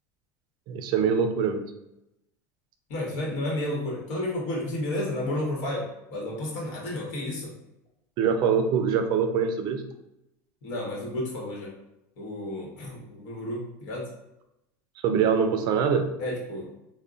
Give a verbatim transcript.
Isso é meio loucura mesmo. Não, isso não é, não é meia loucura. É totalmente loucura. Tipo assim, beleza, namoro low profile. Mas não postar nada, meu. Que isso? Você já falou, com- já falou com ele sobre isso? Não, mas o Guto falou já. O, o Guru, ligado? Sobre ela não postar nada? É, tipo.